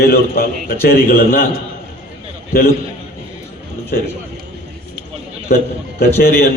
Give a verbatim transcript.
ಬೇಲೂರು ಕಚೇರಿಗಳನ್ನು ತೆಲುಗು ಕಚೇರಿಯನ್ನು